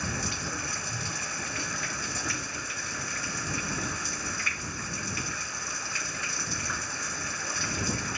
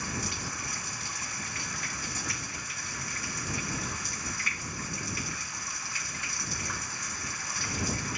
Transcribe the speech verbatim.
(no speech)